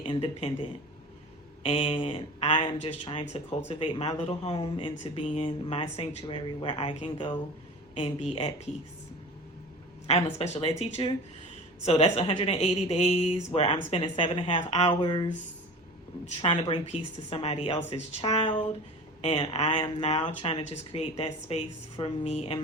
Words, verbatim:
independent. And I am just trying to cultivate my little home into being my sanctuary where I can go and be at peace. I'm a special ed teacher, so that's one hundred eighty days where I'm spending seven and a half hours trying to bring peace to somebody else's child. And I am now trying to just create that space for me and